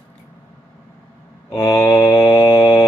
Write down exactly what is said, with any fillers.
Oh.